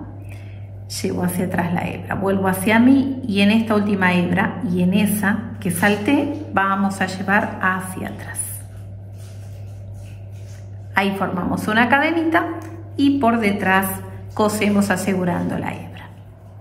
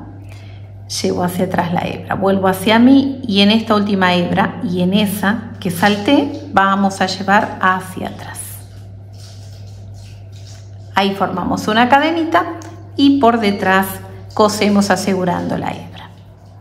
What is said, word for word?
llevo hacia atrás la hebra, vuelvo hacia mí y en esta última hebra y en esa que salté vamos a llevar hacia atrás. Ahí formamos una cadenita y por detrás cosemos asegurando la hebra.